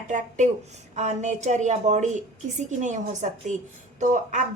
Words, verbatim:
Attractive nature या body किसी की नहीं हो सकती। तो आप